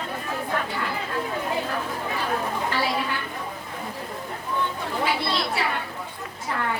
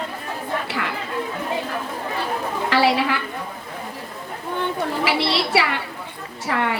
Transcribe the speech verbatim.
ค่ะอะไรนะคะอันนี้จะใช่